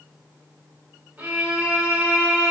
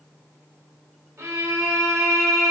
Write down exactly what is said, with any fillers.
(no speech)